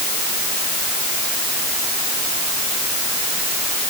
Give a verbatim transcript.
(no speech)